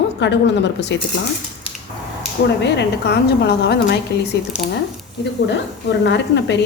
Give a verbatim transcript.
கடுகு உளுந்தம் பருப்பு சேர்த்துக்கலாம். கூடவே ரெண்டு காஞ்ச மிளகாவை இந்த மாதிரி கிள்ளி சேர்த்துக்கோங்க. இது கூட ஒரு நறுக்கின பெரிய